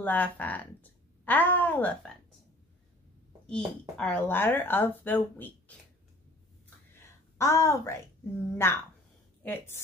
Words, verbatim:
Elephant, elephant. E, our letter of the week. All right, now it's